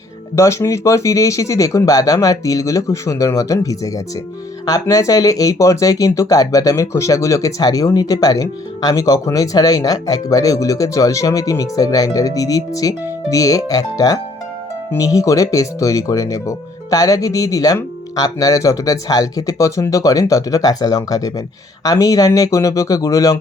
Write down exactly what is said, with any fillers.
দশ মিনিট পর ফিরে এসেছি, দেখুন বাদাম আর তিলগুলো খুব সুন্দর মতন ভিজে গেছে। আপনারা চাইলে এই পর্যায়ে কিন্তু কাঠবাদামের খোসাগুলোকে ছাড়িয়েও নিতে পারেন। আমি কখনোই ছাড়াই না, একবারে ওগুলোকে জল সমেত মিক্সার গ্রাইন্ডারে দিয়ে দিচ্ছি, দিয়ে একটা মিহি করে পেস্ট তৈরি করে নেব। তার আগে দিয়ে দিলাম, আপনারা যতটা ঝাল খেতে পছন্দ করেন ততটা কাঁচা লঙ্কা দেবেন। আমি এই রান্নায় কোনো প্রকার গুঁড়ো লঙ্কা